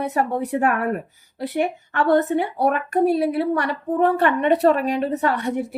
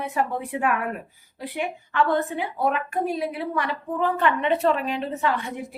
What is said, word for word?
സംഭവിച്ചതാണെന്ന്. പക്ഷെ ആ പേഴ്സണ് ഉറക്കമില്ലെങ്കിലും മനഃപൂർവ്വം കണ്ണടച്ചുറങ്ങേണ്ട ഒരു സാഹചര്യത്തിൽ